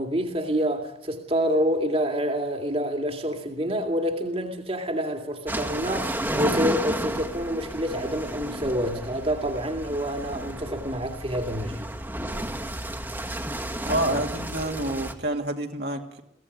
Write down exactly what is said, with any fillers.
به فهي تضطر إلى إلى إلى الشغل في البناء، ولكن لن تتاح لها الفرصة هنا، وستكون مشكلة عدم المساواة. هذا طبعا وأنا متفق معك في هذا المجال. رائع جدا، وكان الحديث معك